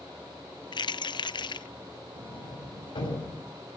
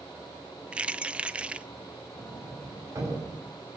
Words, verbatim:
(no speech)